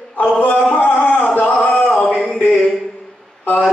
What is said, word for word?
അവമാതാവിന്റെ